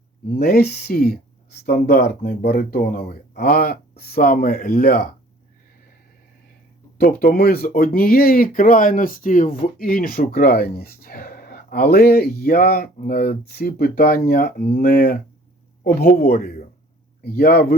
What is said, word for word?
не сі стандартний баритоновий, а саме ля. Тобто ми з однієї крайності в іншу крайність. Але я ці питання не обговорюю. Я